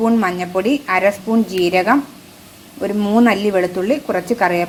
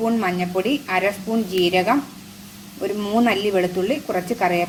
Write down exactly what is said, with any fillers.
Spoon മഞ്ഞൾപ്പൊടി, അര spoon ജീരകം, ഒരു മൂന്നല്ലി വെളുത്തുള്ളി, കുറച്ച് കറിവേപ്പില.